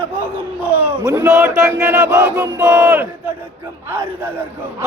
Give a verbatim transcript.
മുന്നോട്ടങ്ങനെ പോകുമ്പോൾ